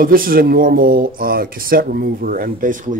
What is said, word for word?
So this is a normal uh, cassette remover, and basically